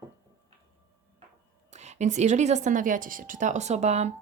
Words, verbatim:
Więc jeżeli zastanawiacie się, czy ta osoba